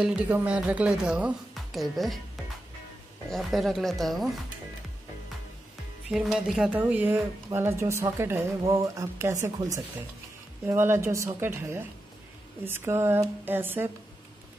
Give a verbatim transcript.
LED को मैं रख लेता हूँ कहीं पे, यहाँ पे रख लेता हूँ। फिर मैं दिखाता हूँ ये वाला जो सॉकेट है वो आप कैसे खोल सकते हैं। ये वाला जो सॉकेट है इसको आप ऐसे